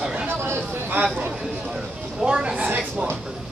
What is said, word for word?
Five more. Four and a half. Six more.